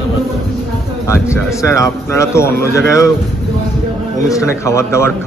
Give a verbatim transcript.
আচ্ছা স্যার, আপনারা তো অন্য জায়গায়ও অনুষ্ঠানে খাবার দাবার